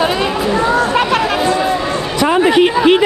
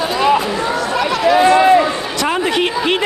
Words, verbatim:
ちゃんと引いて。